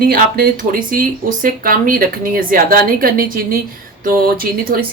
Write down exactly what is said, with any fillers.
आपने थोड़ी सी उससे कम ही रखनी है, ज़्यादा नहीं करनी चीनी। तो चीनी थोड़ी सी